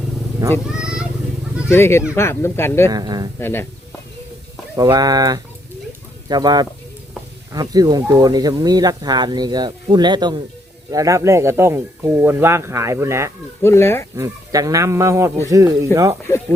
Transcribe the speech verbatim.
จะได้เห็นภาพน้ำกันด้วยนั่นแหละเพราะว่าจะว่าหับซื้อของโจรนี่จะมีหลักฐานนี่ก็พุ่นแล้วต้องระดับแรกก็ต้องคูณว่างขายพุ่นแล้วพุ่นแล้วจังนำมาฮอดผู้ซื้ออีกเนาะ